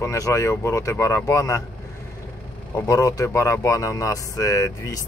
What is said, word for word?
понижає обороти барабана. Обороти барабана у нас двісті